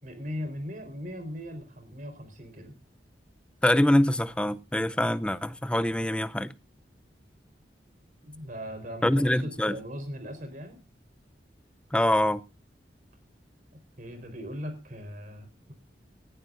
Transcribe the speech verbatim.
من مية من مية من مية مية ل مية وخمسين كده. تقريبا انت صح، اه هي فعلا في حوالي مية مية وحاجة. ده ده طب اسأل انت متوسط سؤال. الوزن الأسد يعني. اه. ايه ده بيقول لك آه،